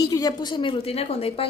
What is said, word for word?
Y yo ya puse mi rutina con Day para